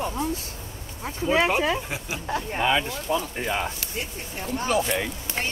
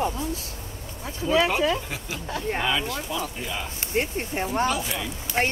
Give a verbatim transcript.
Hard gewerkt, hè? Ja, maar de span, ja. Dit is helemaal... Nog één.